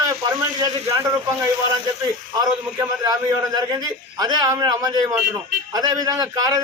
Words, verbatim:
Permanent చేసి grant రూపంగా ఇవ్వాలని చెప్పి ఆ రోజు ముఖ్యమంత్రి హామీ ఇవ్వడం జరిగింది. అదే హామీని అమలు చేయమంటున్నాం. అదేవిధంగా కార్య